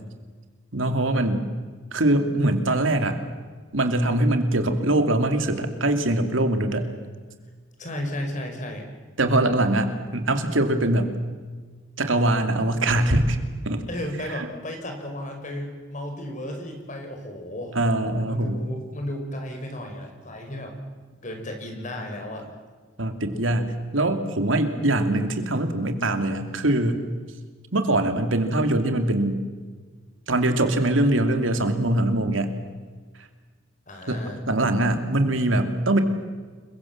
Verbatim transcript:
เนาะเพราะว่ามันคือเหมือนตอนแรกอ่ะมันจะทำให้มันเกี่ยวกับโลกเรามากที่สุดอ่ะใกล้เคียงกับโลกมนุษย์อ่ะใช่ใช่ใช่ใช่แต่พอหลังๆอ่ะอัพสเกลไปเป็นแบบจักรวาลอะอวกาศ เออไปแบบไปจักรวาลไปมัลติเวิร์สอีกไปโอ้โหอ่ามันดูมันดูไกลไปหน่อยอะไกลที่แบบเกินจะอินได้แล้วอะเออติดยากแล้วผมว่าอย่างหนึ่งที่ทำให้ผมไม่ตามเลยอะคือเมื่อก่อนอะมันเป็นภาพยนตร์ที่มันเป็นตอนเดียวจบใช่ไหมเรื่องเดียวเรื่องเดียวสองชั่วโมงสามชั่วโมงเงี้ยอ่าหลังๆอ่ะมันมีแบบต้องไป